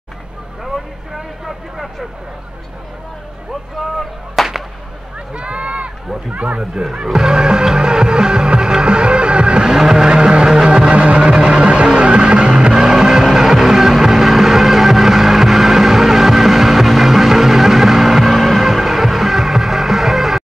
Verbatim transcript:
What you gonna do?